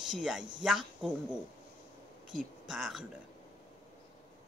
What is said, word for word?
Chia Ya Congo qui parle.